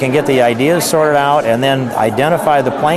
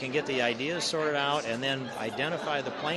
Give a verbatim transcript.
Can get the ideas sorted out and then identify the plane